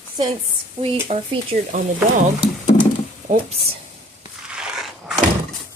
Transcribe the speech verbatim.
since we are featured on the dog, oops,